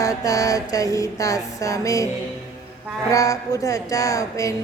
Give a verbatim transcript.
ตาจหิตัสสะเมพระพุทธเจ้าเป็น